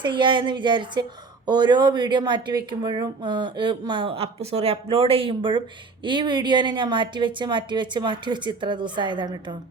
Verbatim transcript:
ചെയ്യുക എന്ന് വിചാരിച്ച് ഓരോ വീഡിയോ മാറ്റി വയ്ക്കുമ്പോഴും അപ്പ് സോറി അപ്ലോഡ് ചെയ്യുമ്പോഴും ഈ വീഡിയോനെ ഞാൻ മാറ്റി വെച്ച് മാറ്റി വെച്ച് മാറ്റി വെച്ച് ഇത്ര ദിവസമായതാണ് കേട്ടോ.